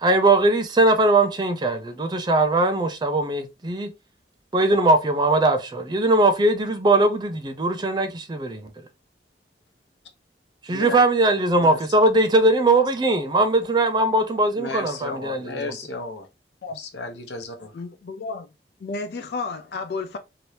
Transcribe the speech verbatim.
امیر باقری سه نفر رو هم چین کرده، دو تا شهروند، مجتبی مهدی با یه دونه مافیا محمد افشار. یه دونه مافیای دیروز بالا بوده دیگه، دورو چرا نکشیده بره این بره؟ چجوری فهمیدین علیرضا مافیاست؟ آقا دیتا دارین به ما بگین، من بتونم من باهاتون بازی میکنم. فهمیدین علیرضا؟ مرسی آقا. مرسی علیرضا. بابا مهدی خان ابوالفضل